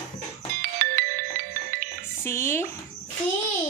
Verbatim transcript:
C. C.